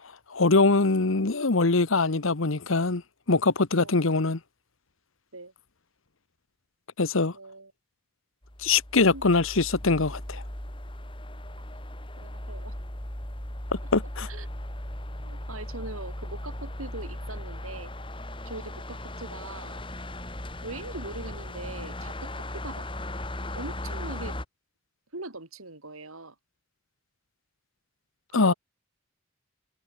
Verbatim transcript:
어려운 원리가 아니다 보니까 모카포트 같은 경우는 네. 그래서 어, 쉽게 접근할 수 있었던 것 같아요. 아, 저는 그 모카포트도 있었는데 저기 모카포트가 왜인지 모르겠는데 자꾸 커피가 엄청나게 흘러 넘치는 거예요. 아,